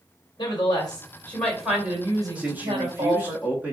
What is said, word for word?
Nevertheless, she might find it amusing to Since you kind of fall refused for... to open